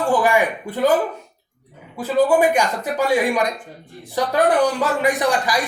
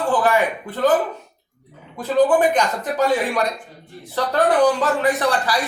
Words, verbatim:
हो गए कुछ लोग कुछ लोगों में क्या सबसे पहले यही मरे। सत्रह नवंबर उन्नीस सौ अट्ठाईस